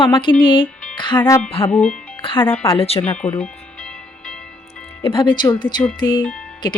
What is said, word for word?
আমাকে নিয়ে খারাপ ভাবুক, খারাপ আলোচনা করুক। এভাবে চলতে চলতে কেটে